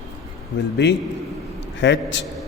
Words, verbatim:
will be H